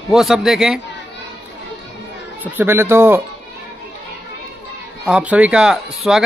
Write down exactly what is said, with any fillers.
वो सब देखें। सबसे पहले तो आप सभी का स्वागत।